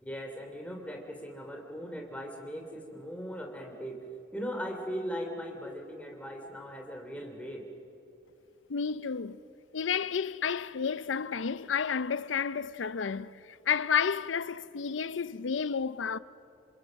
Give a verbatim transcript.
Yes, and you know, practicing our own advice makes it more authentic. You know, I feel like my budgeting advice now has a real weight. Me too. Even if I fail sometimes, I understand the struggle. Advice plus experience is way more powerful.